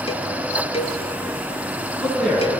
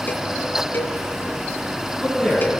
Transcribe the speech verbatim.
Look there.